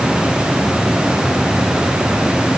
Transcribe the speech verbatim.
(no speech)